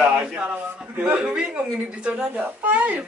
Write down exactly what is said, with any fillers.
Aku bingung ini di sana ada apa ya.